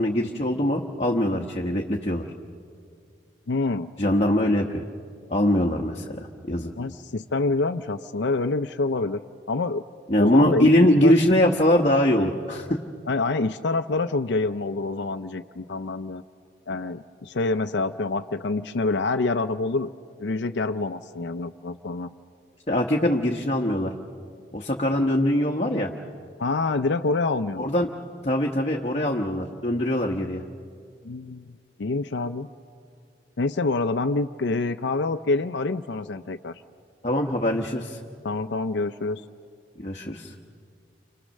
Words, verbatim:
Girişçi oldu mu almıyorlar içeriye, bekletiyorlar. Hmm. Jandarma öyle yapıyor. Almıyorlar mesela yazı. Sistem güzelmiş aslında. Öyle bir şey olabilir. Ama yani bunu ilin girişine yapsalar daha iyi olur. Yani, yani iç taraflara çok yayılma olur o zaman diyecektim tam ben de. Yani şey mesela atıyorum Akyaka'nın içine böyle her yer araba olur. Yürüyecek yer bulamazsın yani noktadan sonra. İşte Akyaka'nın girişini almıyorlar. O Sakarya'dan döndüğün yol var ya. Ha direkt oraya almıyor. Oradan tabii tabii oraya almıyorlar. Döndürüyorlar geriye. İyiymiş abi. Neyse bu arada ben bir e, kahve alıp geleyim. Arayayım mı sonra seni tekrar? Tamam haberleşiriz. Tamam tamam görüşürüz. Görüşürüz.